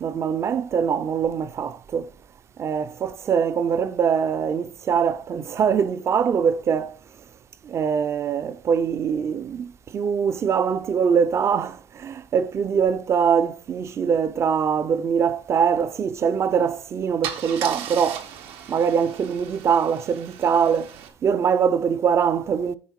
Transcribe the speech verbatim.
normalmente no, non l'ho mai fatto. Eh, forse converrebbe iniziare a pensare di farlo perché eh, poi più si va avanti con l'età e più diventa difficile tra dormire a terra. Sì, c'è il materassino per carità, però magari anche l'umidità, la cervicale. Io ormai vado per i quaranta, quindi